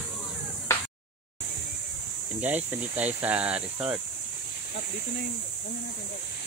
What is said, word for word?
Yan guys, nandito tayo sa resort. Up, dito na yung ano natin guys.